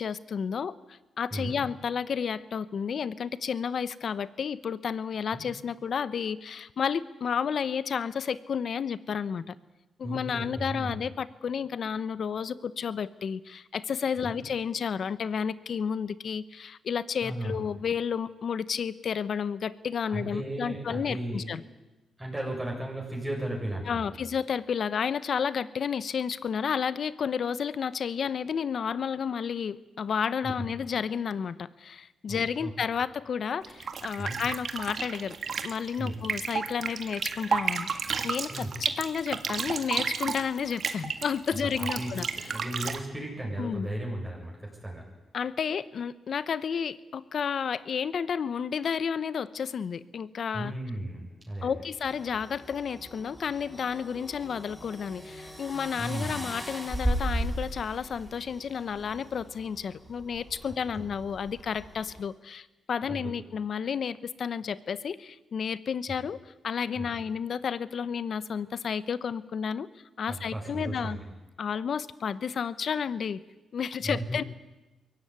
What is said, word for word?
చేస్తుందో, ఆ చెయ్యి హ్మ్. అంతలాగే రియాక్ట్ అవుతుంది. ఎందుకంటే చిన్న వయసు కాబట్టి, ఇప్పుడు తను ఎలా చేసినా కూడా అది మళ్ళీ మామూలయ్యే ఛాన్సెస్ ఎక్కువున్నాయని జెప్పారనమాట. ఇంక మా ఓకే. నాన్నగారు అదే హ్మ్. పట్టుకొని ఇంక నన్ను రోజు కూర్చోబెట్టి ఎక్సర్‌సైజులవి హ్మ్. చేయించేవారు. అంటే వెనక్కి, ముందుకి ఇలా చేతులు, అవునవును. వేళ్ళు ముడిచి తిరగడం, గట్టిగా అనడం అంటే ఇలాంటివన్నీ అది నేర్పించారు. అంటే అదొక రకంగా ఫిజియోథెరపీ ఆ! లాంటిది. ఫిజియోథెరపీలాగా. ఆయన చాలా గట్టిగా నిశ్చయించుకున్నారు. అలాగే కొన్ని రోజులకి నా చెయ్యనేది నేను నార్మల్‌గా మళ్ళీ వాడడం అనేది జరిగిందనమాట. ఓకే. జరిగిన ఓకే. తర్వాత కూడా ఆహ్, ఆయన ఒక మాట అడిగారు. "మళ్ళీ నువ్వు హ్మ్. సైకిల్ అనేది నేర్చుకుంటావా" అని. నేను హ్మ్. ఖచ్చితంగా చెప్పాను. నేను నేర్చుకుంటాననే జెప్పాను. అంత అబ్బా! జరిగినా అది కూడా. అది నిజంగా స్పిరిట్ అండి. అదొక హ్మ్. ధైర్యం ఉంటదనమాట ఖచ్చితంగా. అంటే న్ నాకది ఒక ఏంటంటారు మొండి ధైర్యం అనేది వచ్చేసింది. ఇంకా హ్మ్. అదే. అదే. ఓకే. ఈసారి జాగ్రత్తగా నేర్చుకుందాం. కానీ దాని గురించని వదలకూడదని. ఇంక మా నాన్నగారు ఆ హ్మ్. మాట విన్న తర్వాత ఆయన కూడా చాలా సంతోషించి నన్ను అలానే ప్రోత్సహించారు. "నువ్వు ఓకే. నేర్చుకుంటానన్నావు. అది కరెక్ట్ అసలు. పద నేను అద్భుతం. నీకు మళ్ళీ నేర్పిస్తానని" చెప్పేసి నేర్పించారు. అలాగే నా హ్మ్. ఎనిమిదో తరగతిలో నేను నా సొంత సైకిల్ కొనుక్కున్నాను. ఆ అబ్బా! సైకిల్ మీద సంతోషం అండి. ఆల్‌మోస్ట్ పది సంవత్సరాలండి. మీరు చెప్తే హ్మ్.